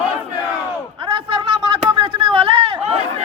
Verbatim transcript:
अरे सरना माधो बेचने वाले